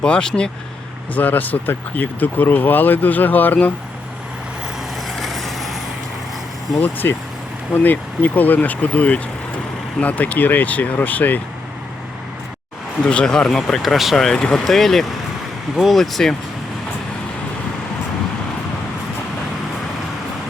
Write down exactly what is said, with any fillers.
башні. Зараз отак їх декорували дуже гарно. Молодці. Вони ніколи не шкодують на такі речі грошей. Дуже гарно прикрашають готелі, вулиці.